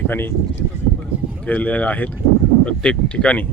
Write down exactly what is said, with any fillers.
ठिकाणी केलेले आहेत. प्रत्येक ठिकाणी